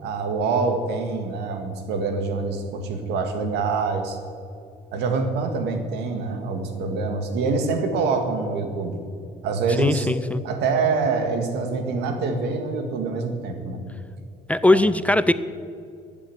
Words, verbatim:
A U O L tem, né, uns programas de jornalismo esportivo que eu acho legais. A Jovem Pan também tem, né, alguns programas. E eles sempre colocam no YouTube. Às vezes, sim, sim, sim. até eles transmitem na T V e no YouTube ao mesmo tempo. Né? É, hoje em dia, cara, tem